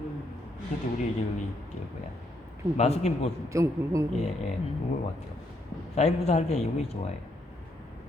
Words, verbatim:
그때 우리 저기 뭐야 마스킹 보드 좀 굵은 거. 예, 예, 음. 그거 같아요. 사이보드 할 때 이게 좋아요.